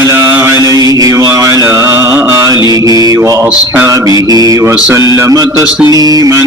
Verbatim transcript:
عليه وعلى آله وأصحابه وسلم تسليما